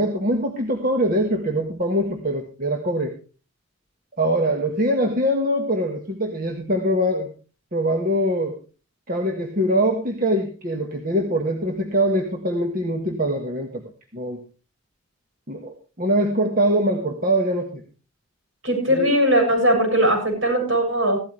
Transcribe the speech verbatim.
Muy poquito cobre, de hecho, que no ocupa mucho, pero era cobre. Ahora, lo siguen haciendo, pero resulta que ya se están robando, robando cable que es fibra óptica y que lo que tiene por dentro ese cable es totalmente inútil para la reventa, porque no, no, una vez cortado, mal cortado, ya no sirve. Qué terrible, o sea, porque lo afectan a todo.